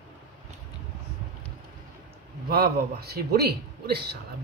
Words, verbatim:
वाह वाह वाह, সেই বড়ি, ওরে শালা